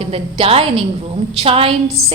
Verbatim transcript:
in the dining room chimed